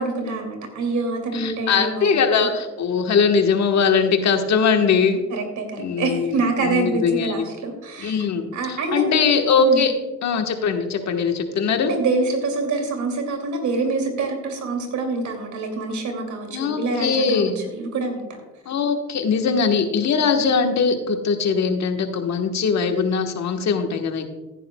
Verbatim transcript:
అనుకున్నారనమాట. అయ్యో! అతను వింటాడేమో అంతే గదా! అని. ఊహలు నిజమవ్వాలంటే కష్టమండి. కరెక్టే. కరెక్టే. హ్మ్. నాకదే హ్మ్. అనిపించింది నిజంగానే. లాస్ట్‌లో. హ్మ్. ఆహ్, అండ్ అంటే ఓకే. హ్మ్. ఆ! చెప్పండి. చెప్పండి. ఏదో చెప్తున్నారు? అంటే 'దేవిశ్రీ ప్రసాద్' గారి సాంగ్సే కాకుండా వేరే మ్యూజిక్ డైరెక్టర్ సాంగ్స్ కూడా వింటా అనమాట. లైక్ 'మనీష్ శర్మ' కావచ్చు, ఓకే. 'ఇళయరాజా' కావచ్చు ఇవి కూడా వింటా. ఓకే. నిజంగానే 'ఇళయరాజా' అంటే గుర్తొచ్చేదేంటంటే, ఒక మంచి వైబున్న సాంగ్సే ఉంటాయి గదా!